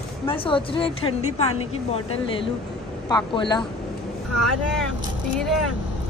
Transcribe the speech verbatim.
मैं सोच रही हूँ एक ठंडी पानी की बोतल ले लूँ, पाकोला। खा रहे हैं, पी रहे हैं,